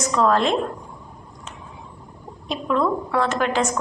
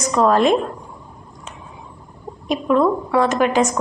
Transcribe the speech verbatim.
చేసుకోవాలి. ఇప్పుడు మూత పెట్టేసుకో